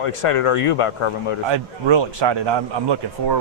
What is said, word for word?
How excited are you about Carbon Motors? I'm real excited. I'm, I'm looking forward.